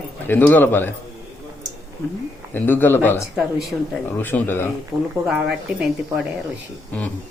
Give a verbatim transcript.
ఎందుకు కలపాలి? ఎందుకు కలపాలి? రుచి ఉంటుంది. రుచి ఉంటుందా? పులుపు కాబట్టి మెంతి పొడే రుచి.